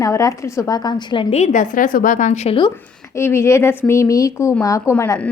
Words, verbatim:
నవరాత్రి శుభాకాంక్షలు అండి, దసరా శుభాకాంక్షలు. ఈ విజయదశమి మీకు మాకు మన